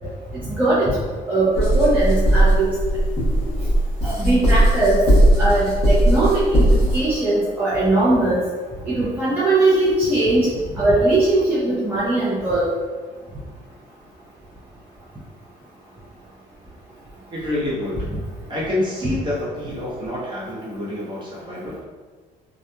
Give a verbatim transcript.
It's got its uh, proponents and its detractors, and the economic implications are enormous. It would fundamentally change our relationship with money and work. It really would. I can see the appeal of not having to worry about survival.